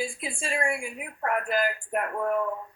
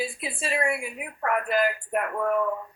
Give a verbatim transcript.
is considering a new project that will